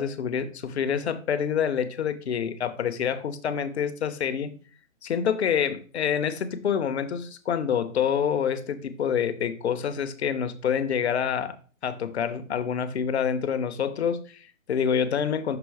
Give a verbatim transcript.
de sufrir sufrir esa pérdida, el hecho de que apareciera justamente esta serie. Siento que en este tipo de momentos es cuando todo este tipo de de cosas es que nos pueden llegar a a tocar alguna fibra dentro de nosotros. Te digo, yo también me encon